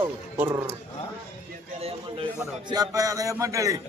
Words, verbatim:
सिया प्याले मंडळी